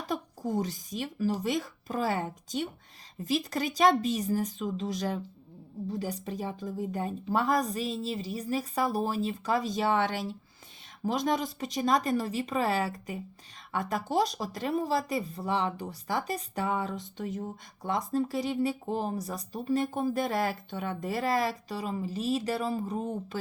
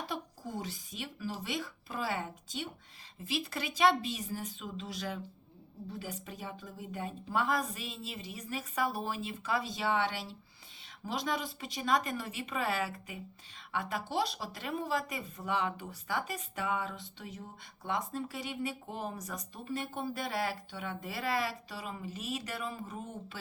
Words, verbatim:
курсів, нових проєктів, відкриття бізнесу дуже буде сприятливий день, магазинів, різних салонів, кав'ярень. Можна розпочинати нові проекти, а також отримувати владу, стати старостою, класним керівником, заступником директора, директором, лідером групи.